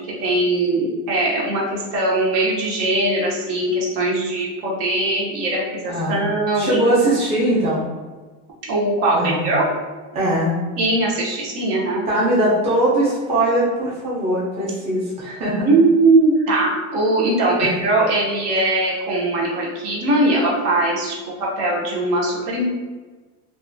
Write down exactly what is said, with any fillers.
que tem, eh, uma questão meio de gênero, assim, questões de poder, Ah, hierarquização. chegou a assistir então? O qual? Bad Girl? É. Sim, assisti sim, aham. Tá, me dá todo spoiler, por favor, preciso. Hum, tá. O então, Bad Girl, ele é com a Nicole Kidman e ela faz, tipo, o papel de uma super